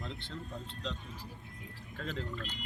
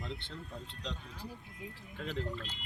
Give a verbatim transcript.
మరుక్షణం పరిశుద్ధాత్మ చక్కగా దేవుడు